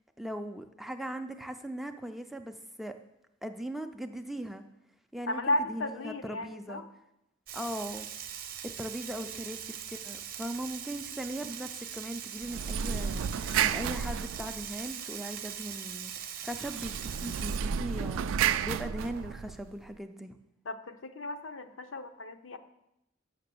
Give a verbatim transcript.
لو حاجة عندك حاسة انها كويسة بس قديمة تجدديها. يعني تعمل لها ممكن اعاده تدهنيها تدوير يعني، الترابيزة. صح؟ اه، الترابيزة او الكراسي كده، فاهمة؟ ممكن انت تعمليها بنفسك كمان، تجيبي من اي من اي حد بتاع دهان، تقولي عايزة ادهن خشب، بيديكي بيديكي بيبقى دهان للخشب والحاجات دي. طب تفتكري مثلا الخشب والحاجات دي